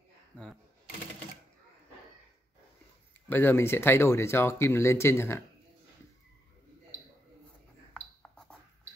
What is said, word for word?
Đó. Bây giờ mình sẽ thay đổi để cho kim lên trên chẳng hạn.